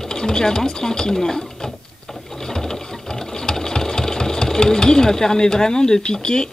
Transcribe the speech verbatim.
Donc j'avance tranquillement. Et le guide me permet vraiment de piquer